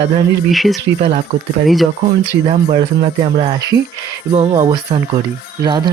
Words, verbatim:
রাধারানীর বিশেষ কৃপা লাভ করতে পারি যখন শ্রীধাম বরসানাতে আমরা আসি এবং অবস্থান করি। রাধা